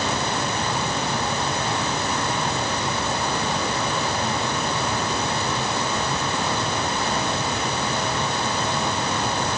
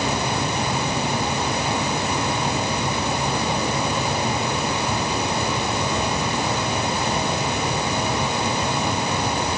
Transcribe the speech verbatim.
(no speech)